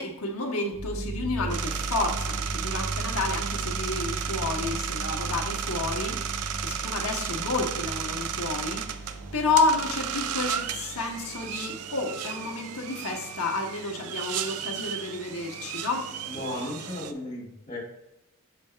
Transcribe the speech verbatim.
In quel momento si riunivano per forza, perché durante Natale, anche se vivevi fuori, se lavoravi fuori, siccome adesso molti lavorano fuori, però non c'è più quel senso di oh, è un momento di festa, almeno abbiamo quell'occasione per rivederci, no? No, non sono